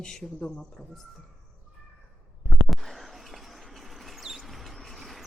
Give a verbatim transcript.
Ще вдома провести.